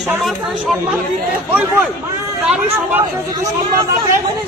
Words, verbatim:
সমাজে সম্মান দিতে হইবই। নারী সমাজকে যদি সম্মান না দেয়